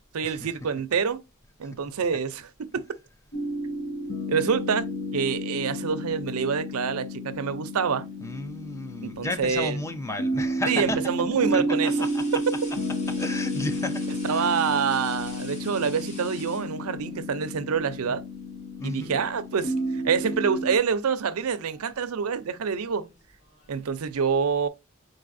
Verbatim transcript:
soy el circo entero. Entonces, resulta que eh, hace dos años me le iba a declarar a la chica que me gustaba. Mm, Entonces, ya empezamos muy mal. Sí, empezamos muy mal con eso. Estaba, de hecho, la había citado yo en un jardín que está en el centro de la ciudad. Y dije, ah, pues, a ella siempre le gusta, a ella le gustan los jardines, le encantan esos lugares, déjale digo. Entonces yo